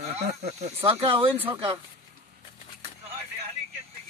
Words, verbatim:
Soccer, win soccer.